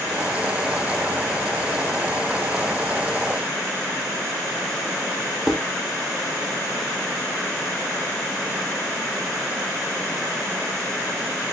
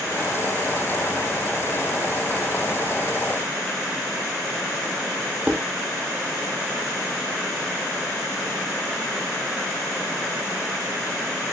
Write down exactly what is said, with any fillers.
(no speech)